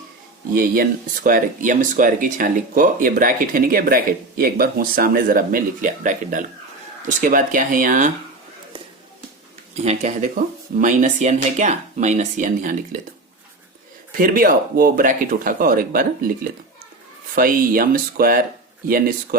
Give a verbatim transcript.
ये N square M square की यहाँ लिखो, ये ब्रैकेट है नहीं क्या ब्रैकेट, ये एक बार हूँ सामने जरब में लिख लिया ब्रैकेट डाल। उसके बाद क्या है यहाँ, यहाँ क्या है देखो माइनस एन है क्या, माइनस एन यहाँ लिख लेता हूं। फिर भी वो ब्रैकेट उठाकर और एक बार लिख लेता हूं, five M square N square